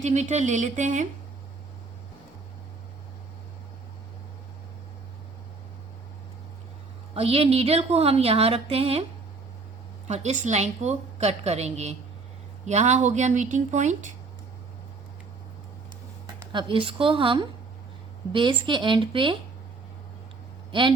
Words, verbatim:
Centimetre ले लेते हैं। और ये नीडल को हम यहाँ रखते हैं और इस लाइन को कट करेंगे। यहाँ हो गया मीटिंग पॉइंट। अब इसको हम बेस के एंड पे एंड